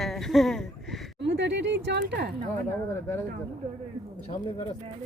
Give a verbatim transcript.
দামোদরের এই জলটা সামনে